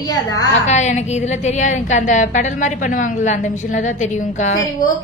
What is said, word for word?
தெரியாதா அக்கா? எனக்கு இதுல தெரியாதுங்கக்கா. அந்த பெடல் மாதிரி பண்ணுவாங்கல்ல அந்த மிஷின்ல தான் தெரியும்க்கா.